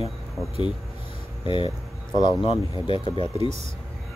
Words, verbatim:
Ok, é, falar o nome, Rebeca Beatriz.